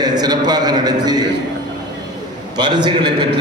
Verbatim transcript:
சிறப்பாக நடத்தி பரிசுகளை பெற்று